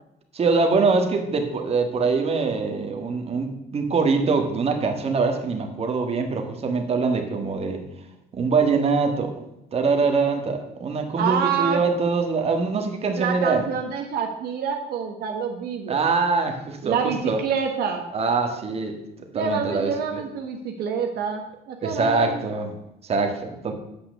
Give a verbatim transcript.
Sí, o sea, bueno, es que de, por de por ahí me. Un, un, un corito de una canción, la verdad es que ni me acuerdo bien, pero justamente hablan de como de un vallenato, tarararanta, una cumbia que te lleva Ah, a todos. la- ah, No sé qué canción la canción era. de Shakira con Carlos Vives, Ah, justo, La justo. bicicleta. Ah, sí, totalmente Llévame, la llévame en bicicleta. tu bicicleta. ¿A qué hora? Exacto, exacto.